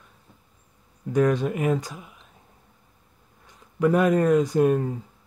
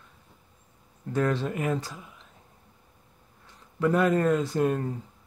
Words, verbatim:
there's an anti. But not as in